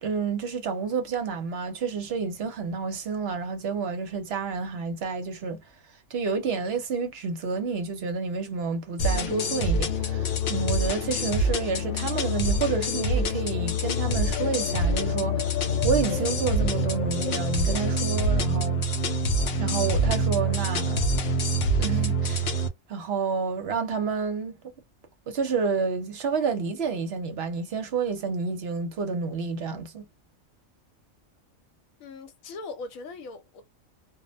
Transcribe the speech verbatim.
嗯，就是找工作比较难嘛，确实是已经很闹心了，然后结果就是家人还在就是，就有一点类似于指责你，就觉得你为什么不再多做一点。嗯，我觉得其实是也是他们的问题，或者是你也可以跟他们说一下，就是说我已经做这么多努力了，你跟他说，然后然后我他说那然后让他们就是稍微的理解一下你吧，你先说一下你已经做的努力这样子。嗯，其实我我觉得有我。